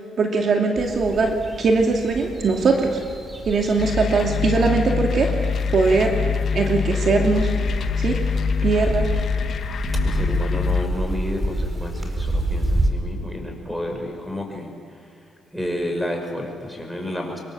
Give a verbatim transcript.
porque realmente es su hogar. ¿Quiénes destruyen? Nosotros. Y de eso somos capaces. ¿Y solamente por qué? Poder, enriquecernos, ¿sí? Tierra. El ser humano no, no mide consecuencias, solo piensa en sí mismo y en el poder. Y como que eh, la deforestación en el Amazonas